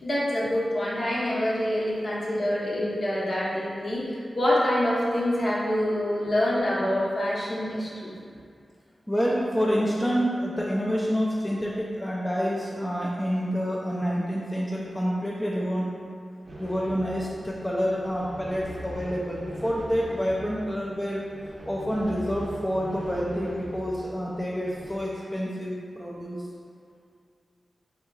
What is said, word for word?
That's a good point. I never really considered it uh, that deeply. What kind of things have you learned about fashion history? Well, for instance, the innovation of synthetic uh, dyes uh, in the uh, nineteenth century completely revol- revolutionized the color uh, palettes available. Before that, vibrant colors were often reserved for the wealthy because uh, they were so expensive to produce.